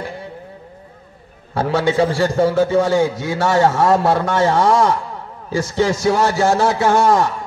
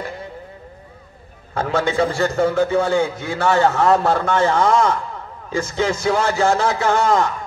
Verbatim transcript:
हनुमान निकम शेठ सौंदत्ती वाले, जीना यहाँ मरना यहाँ, इसके सिवा जाना कहाँ।